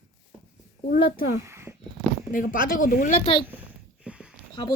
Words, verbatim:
올라타. 내가 빠지고도 올라타. 바보.